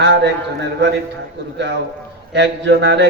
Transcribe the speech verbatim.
আর একজনের বাড়ির ঠাকুর গাও, একজন আরেক